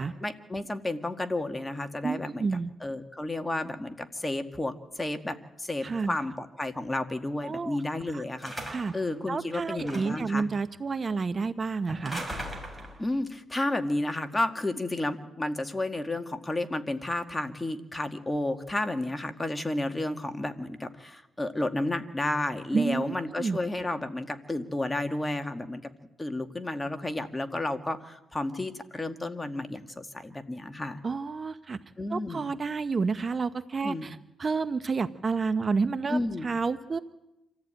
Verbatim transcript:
ไม่ ไม่จำเป็นต้องกระโดดเลยนะคะ จะอได้แบบเหมือนืกับ เออ เขาเรียกว่าแบบเหมือนกับเซฟพวก เซฟแบบ เซฟค่ควะ ามปลอดภัยของเราไปด้วอย ๋อ แบบนี้ได้เลยอะค่ะ ค่ะ เออ คแุณคิดวล้วท่าาเป็นอยย่าางงงี้บเ้านีง่ยคมัะ? นจะช่วยอะไรได้บ้างอะคะ? อืม ท่าแบบนี้นะคะ ก็คือจริง ๆ แล้วมันจะช่วยในเรื่องของ เขาเรียกมันเป็นท่าทางที่คาร์ดีโอ ท่าแบบเนี้ยค่ะ ก็จะช่วยในเรื่องของแบบเหมือนกับ เอ่อ ลดน้ำหนักได้ อืแล้วมันก็ช่ม วยให้เราแบบเหมือนกับตื่นตัวได้ด้วยอะค่ะ แบบเหมือนกับตื่นลุกขึ้นมาแล้วเราขยับ แล้วก็เราก็พร้อมที่จะเริ่มต้นวันใหม่อย่างสดใส แบบเนี้ยค่ะ อ๋อ ค่ะ อืก็พอม ได้อยู่นะคะ เราก็แค่อืม เพิ่ม ขยับตารางเราเนี่ยให้มันเรอิ่ืมเช้าม ขึ้น